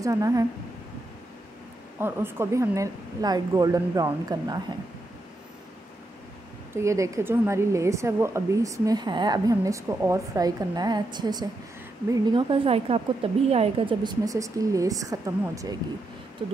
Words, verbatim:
जाना है और उसको भी हमने लाइट गोल्डन ब्राउन करना है। तो ये देखें जो हमारी लेस है वो अभी इसमें है, अभी हमने इसको और फ्राई करना है अच्छे से। भिंडियों का जायका आपको तभी आएगा जब इसमें से इसकी लेस ख़त्म हो जाएगी।